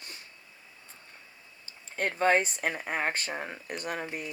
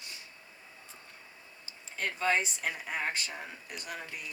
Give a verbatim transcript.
advice and action is going to be